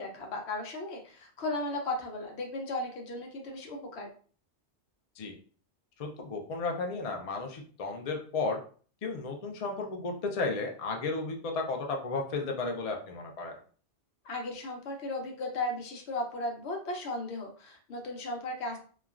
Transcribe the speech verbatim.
রাখা বা কারো সঙ্গে খোলামেলা কথা বলা দেখবেন যে অনেকের জন্য কিন্তু বেশ উপকার। জি, সত্য গোপন রাখা নিয়ে না মানসিক দ্বন্দ্বের পর কেউ নতুন সম্পর্ক করতে চাইলে আগের অভিজ্ঞতা কতটা প্রভাব ফেলতে পারে বলে আপনি মনে করেন? আগের সম্পর্কের অভিজ্ঞতা, বিশেষ করে অপরাধবোধ বা সন্দেহ নতুন সম্পর্কে